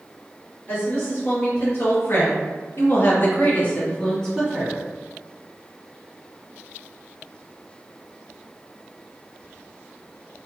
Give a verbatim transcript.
As Missus Wilmington's old friend, you will have the greatest influence with her.